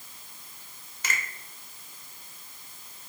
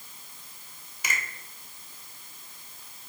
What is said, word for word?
(no speech)